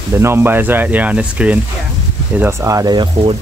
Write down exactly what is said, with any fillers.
The number is right there on the screen. Yeah. You just order your food.